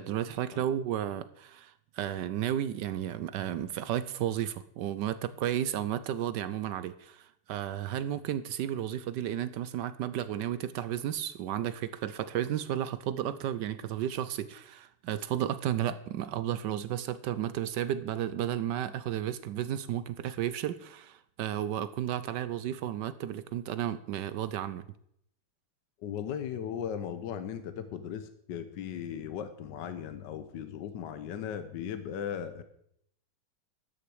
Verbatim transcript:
دلوقتي حضرتك لو آه، آه، ناوي يعني آه، في- حضرتك في وظيفة ومرتب كويس أو مرتب راضي عموما عليه. آه، هل ممكن تسيب الوظيفة دي لأن أنت مثلا معاك مبلغ وناوي تفتح بيزنس وعندك فكرة لفتح بيزنس، ولا هتفضل أكتر يعني كتفضيل شخصي؟ آه، تفضل أكتر إن لأ أفضل في الوظيفة الثابتة والمرتب الثابت بدل بدل ما آخد الريسك في بيزنس وممكن في الآخر يفشل، آه، وأكون ضيعت عليا الوظيفة والمرتب اللي كنت أنا م- راضي عنه يعني. والله هو موضوع ان انت تاخد ريسك في وقت معين او في ظروف معينه بيبقى